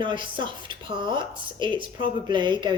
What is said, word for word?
nice soft parts, it's probably going